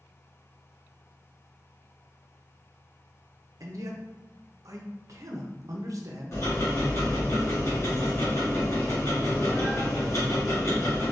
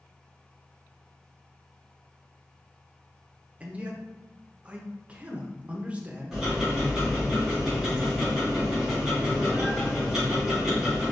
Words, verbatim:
And yet, I cannot understand how